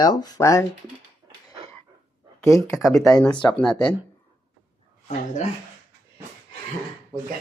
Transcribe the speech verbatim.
Okay, kakabit tayo ng strap natin. Ayan, tara.